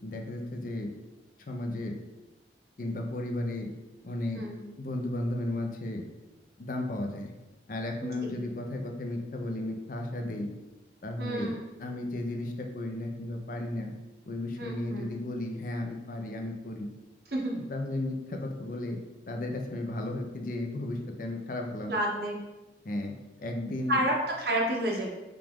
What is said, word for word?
দেখা যাচ্ছে যে সমাজে কিংবা পরিবারে অনেক হুম। বন্ধু-বান্ধবের মাঝে দাম পাওয়া যায়। আর এখন আমি জি। যদি কথায়, কথায় মিথ্যা বলি, মিথ্যা আশা দেই, তাহলে হুম। আমি যে জিনিসটা করি না কিংবা পারি না, ওই বিষয় হুম, নিয়ে হুম। যদি বলি, "হ্যাঁ, আমি পারি, আমি করি।" তাহলে মিথ্যা কথা বলে তাদের কাছে আমি ভালো থাকতে যেয়ে ভবিষ্যতে আমি খারাপ হলাম। লাভ নেই। হ্যাঁ, একদিন খারাপ তো খারাপই হয়ে যাবে।